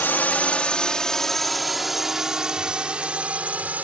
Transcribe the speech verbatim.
(no speech)